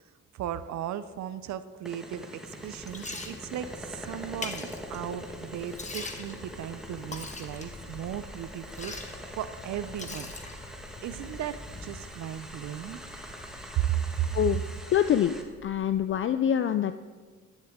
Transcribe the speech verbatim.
For all forms of creative expressions, it's like someone out there taking the time to make life more beautiful for everyone. Isn't that just mind blowing? Oh, totally. And while we are on the